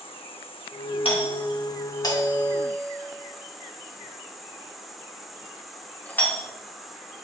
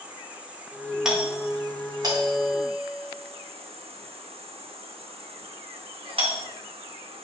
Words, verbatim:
(no speech)